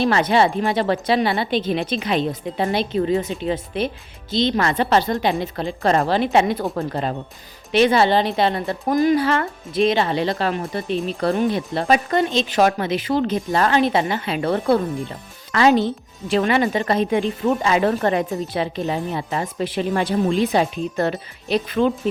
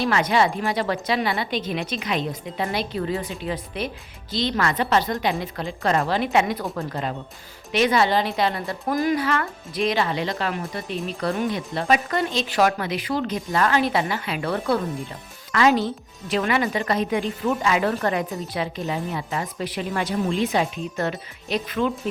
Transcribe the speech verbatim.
माझ्या आधी माझ्या बच्चांना ना ते घेण्याची घाई असते, त्यांना एक क्युरिओसिटी असते की माझं पार्सल त्यांनीच कलेक्ट करावं आणि त्यांनीच ओपन करावं. ते झालं आणि त्यानंतर पुन्हा जे राहिलेलं काम होतं ते मी करून घेतलं, पटकन एक शॉटमध्ये शूट घेतला आणि त्यांना हँडओव्हर करून दिलं. आणि जेवणानंतर काहीतरी फ्रूट ॲड ऑन करायचा विचार केला मी आता, स्पेशली माझ्या मुलीसाठी. तर एक फ्रूट